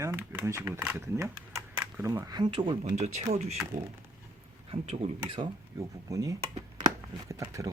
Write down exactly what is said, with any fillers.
이런 식으로 되거든요. 그러면 한쪽을 먼저 채워주시고 한쪽을 여기서 이 부분이 이렇게 딱 들어가